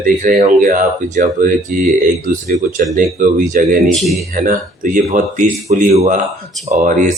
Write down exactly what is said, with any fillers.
देख रहे होंगे आप जब कि एक दूसरे को चलने को भी जगह नहीं थी, है ना, तो ये बहुत पीसफुली हुआ और ये